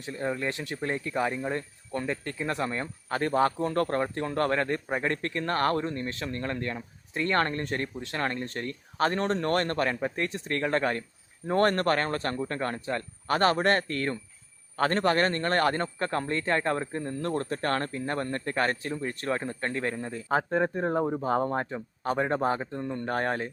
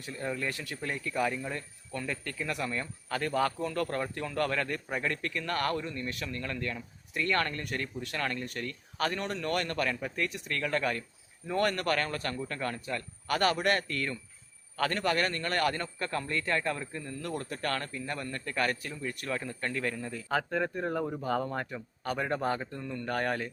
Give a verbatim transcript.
റിലേഷൻഷിപ്പിലേക്ക് കാര്യങ്ങൾ കൊണ്ടെത്തിക്കുന്ന സമയം അത് വാക്കുകൊണ്ടോ പ്രവൃത്തി കൊണ്ടോ അവരത് പ്രകടിപ്പിക്കുന്ന ആ ഒരു നിമിഷം നിങ്ങൾ എന്ത് ചെയ്യണം? സ്ത്രീ ആണെങ്കിലും ശരി പുരുഷനാണെങ്കിലും ശരി അതിനോട് നോ എന്ന് പറയാൻ, പ്രത്യേകിച്ച് സ്ത്രീകളുടെ കാര്യം, നോ എന്ന് പറയാനുള്ള ചങ്കൂറ്റം കാണിച്ചാൽ അത് അവിടെ തീരും. അതിന് പകരം നിങ്ങൾ അതിനൊക്കെ കംപ്ലീറ്റ് ആയിട്ട് അവർക്ക് നിന്ന് കൊടുത്തിട്ടാണ് പിന്നെ വന്നിട്ട് കരച്ചിലും പിഴിച്ചിലുമായിട്ട് നിൽക്കേണ്ടി വരുന്നത്. അത്തരത്തിലുള്ള ഒരു ഭാവമാറ്റം അവരുടെ ഭാഗത്തു നിന്നുണ്ടായാൽ